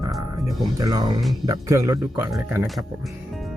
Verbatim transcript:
เดี๋ยวผมจะลองดับเครื่องรถดูก่อนเลยกันนะครับผม